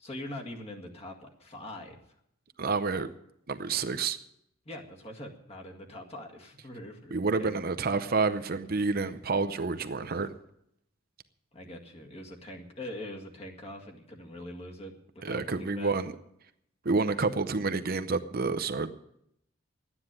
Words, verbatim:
So you're not even in the top like five. No, we're number six. Yeah, that's what I said. Not in the top five. We would have been in the top five if Embiid and Paul George weren't hurt. I get you. It was a tank. It was a tank off, and you couldn't really lose it. Yeah, because we bad. won. We won a couple too many games at the start.